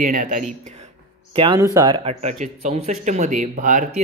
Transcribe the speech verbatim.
देण्यात आली. त्यानुसार अठराशे चौसष्ट मध्ये भारतीय